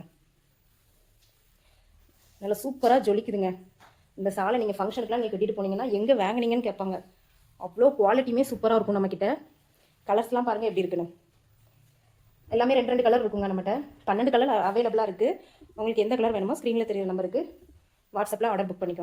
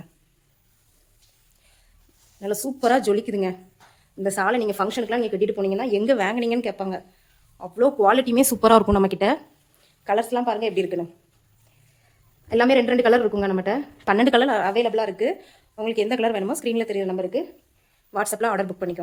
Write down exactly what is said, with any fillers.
நல்லா சூப்பராக ஜொலிக்குதுங்க. இந்த சாலை நீங்கள் ஃபங்க்ஷனுக்குலாம் நீங்கள் கட்டிட்டு போனீங்கன்னா எங்கே வாங்கினீங்கன்னு கேட்பாங்க. அவ்வளோ குவாலிட்டியுமே சூப்பராக இருக்கும் நம்மக்கிட்ட. கலர்ஸ்லாம் பாருங்கள் எப்படி இருக்குன்னு. எல்லாமே ரெண்டு ரெண்டு கலர் இருக்குங்க நம்மகிட்ட. பன்னெண்டு கலர் அவைலபிளாக இருக்குது. உங்களுக்கு எந்த கலர் வேணுமோ ஸ்க்ரீனில் தெரியுற நம்பருக்கு வாட்ஸ்அப்பில் ஆர்டர் புக் பண்ணிக்கோங்க.